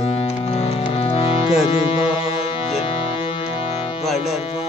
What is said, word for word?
கருவாய் என்று வளர்வாய்.